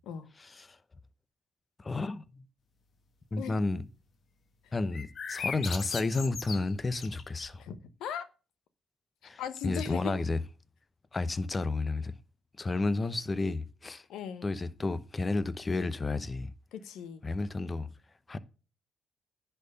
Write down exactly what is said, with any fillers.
어. 일단 한 서른다섯 살 이상부터는 은퇴했으면 좋겠어. 아, 이제 워낙 진짜요? 이제 아니 진짜로 왜냐면 이제 젊은 선수들이 또 응. 이제 또 걔네들도 기회를 줘야지. 그치. 해밀턴도